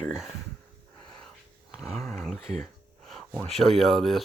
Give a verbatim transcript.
Alright, look here. I want to show you all this.